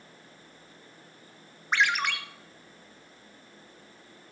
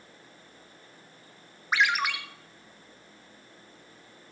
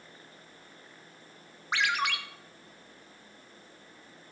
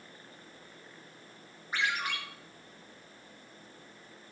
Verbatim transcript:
(no speech)